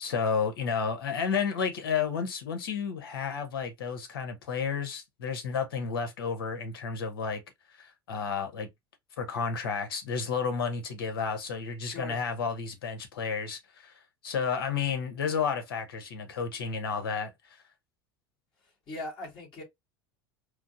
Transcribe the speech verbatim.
So, you know, a- and then like uh, once once you have like those kind of players, there's nothing left over in terms of like uh like for contracts. There's little money to give out, so you're just gonna Right. have all these bench players. So, I mean, there's a lot of factors, you know, coaching and all that. Yeah, I think it.